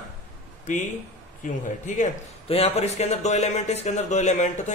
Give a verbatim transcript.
P Q है, ठीक है। तो यहाँ पर इसके अंदर दो एलिमेंट है, इसके अंदर दो एलिमेंट, तो